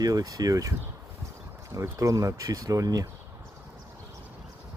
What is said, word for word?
Олексійович, електронно обчислювальні